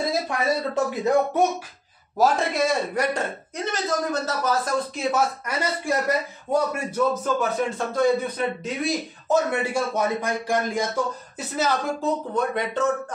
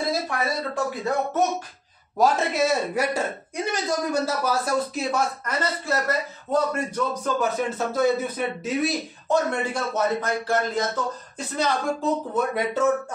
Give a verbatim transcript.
Final topic है cook, water care, waiter, इनमें जो भी बंदा पास है उसके पास एनएसक्यूएफ है, वो अपनी जॉब सौ परसेंट समझो। यदि उसने डीवी और मेडिकल क्वालिफाई कर लिया तो इसमें आपको कुक, वेटर और